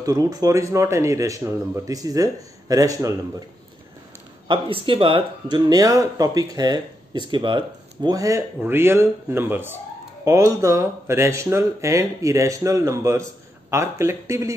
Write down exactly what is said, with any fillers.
तो root four is not any rational number, this is a rational number. अब इसके बाद जो नया टॉपिक है इसके बाद वो है real numbers. All the rational and irrational numbers are collectively